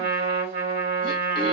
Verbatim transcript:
(no speech)